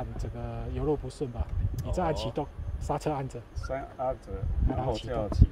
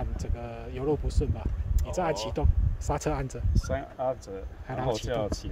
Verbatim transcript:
整个油路不顺吧，你再按启动，刹车按着，先按着，然后就要起。